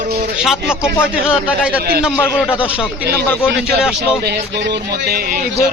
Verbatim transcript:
সাত লক্ষ পঁয়ত্রিশ হাজার টাকা এটা তিন নম্বর গরুটা দর্শক তিন নম্বর গরুটা চলে আসলো গরুর মধ্যে